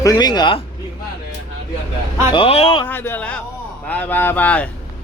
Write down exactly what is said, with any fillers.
เพิ่งวิ่งเหรอวิ่งมากเลยห้าเดือนแล้วโอ้ห้าเดือนแล้วบายบายบาย